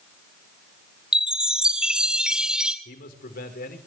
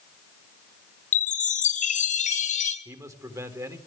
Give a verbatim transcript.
He must prevent any